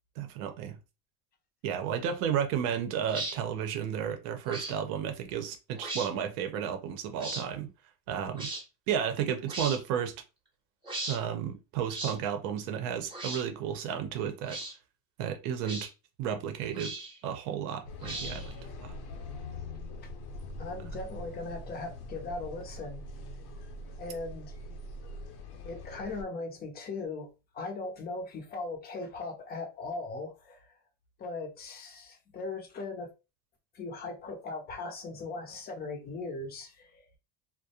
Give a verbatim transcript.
Definitely. Yeah, well, I definitely recommend uh, Television. Their their first album, I think, is it's one of my favorite albums of all time. Um, yeah, I think it, it's one of the first um, post-punk albums, and it has a really cool sound to it that that isn't replicated a whole lot. Like, yeah, I liked it a lot. I'm definitely gonna have to have to give that a listen, and it kind of reminds me too. I don't know if you follow K-pop at all, but there's been a few high-profile passings in the last seven or eight years,